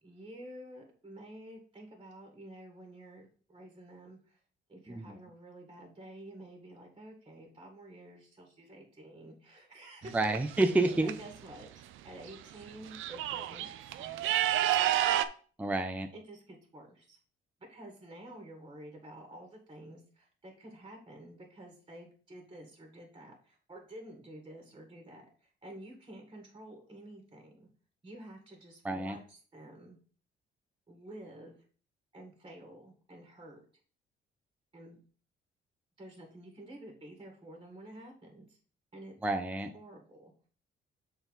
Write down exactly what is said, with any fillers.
you may think about, you know, when you're raising them, if you're having a Mhm. really bad day, you may be like, "Okay, five more years till she's eighteen." Right. And guess what? At eighteen, it doesn't end. Right. It just gets worse because now you're worried about all the things that could happen because they did this or did that or didn't do this or do that. And you can't control anything. You have to just Right. watch them live and fail and hurt. And there's nothing you can do but be there for them when it happens. And it's Right. horrible.